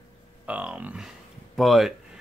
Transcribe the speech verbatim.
Um, but